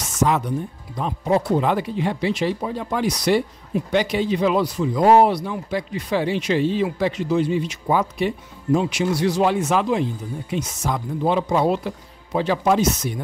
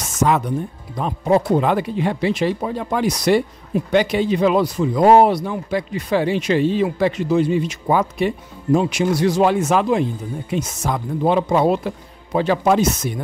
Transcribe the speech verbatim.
né? Dá uma procurada que de repente aí pode aparecer um pack aí de Velozes e Furiosos, né? Um pack diferente aí, um pack de dois mil e vinte e quatro que não tínhamos visualizado ainda, né? Quem sabe, né? De uma hora para outra pode aparecer, né?